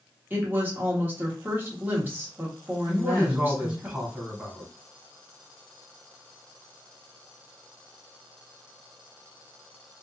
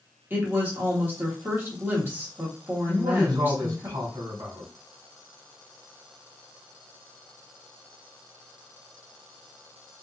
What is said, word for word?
It was almost their first glimpse of foreign and what manners. What is all this co- pother about?